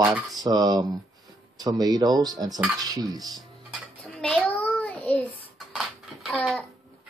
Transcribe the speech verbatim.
bought some tomatoes and some cheese. Tomato is uh